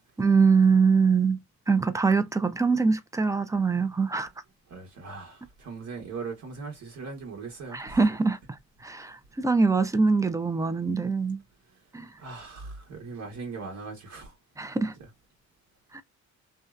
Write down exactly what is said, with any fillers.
음. 그러니까 다이어트가 평생 숙제라 하잖아요. 그렇죠. 아, 평생 이거를 평생 할 수 있을런지 모르겠어요. 세상에 맛있는 게 너무 많은데. 아, 여기 맛있는 게 많아가지고 진짜.